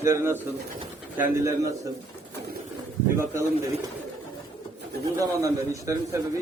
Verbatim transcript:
Nasıl? Kendileri nasıl? Bir bakalım dedik. Uzun zamandan beri işlerin sebebi